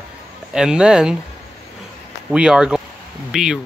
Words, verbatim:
And then we are going to be